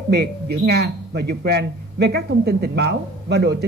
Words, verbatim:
biệt giữa Nga và Ukraine về các thông tin tình báo và độ